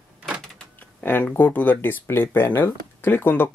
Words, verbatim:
and go to the display panel. Click on the